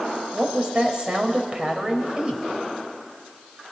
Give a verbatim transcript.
What was that sound of pattering feet?